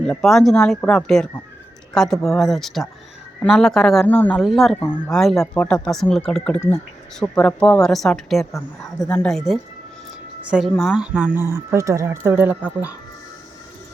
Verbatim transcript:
இல்லை பாஞ்சு நாளைக்கு கூட அப்படியே இருக்கும், காற்று போகாத வச்சுட்டா. நல்லா கரகரன்னு நல்லா இருக்கும், வாயில் போட்டால் பசங்களுக்கு கடுக்கடுக்குன்னு சூப்பராக போ வர சாப்பிட்டுக்கிட்டே இருப்பாங்க. அதுதான்டா இது. சரிம்மா, நான் போயிட்டு வரேன், அடுத்த வீடியோவில் பார்க்கலாம்.